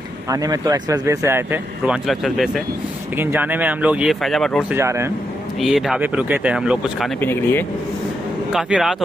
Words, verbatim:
आने में तो एक्सप्रेस वे से आए थे, पूर्वांचल एक्सप्रेस वे से, लेकिन जाने में हम लोग ये फैजाबाद रोड से जा रहे हैं। ये ढाबे पे रुके थे हम लोग कुछ खाने पीने के लिए। काफ़ी रात